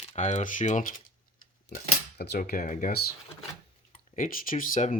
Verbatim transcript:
I O shield. No, that's okay, I guess. H two seventy.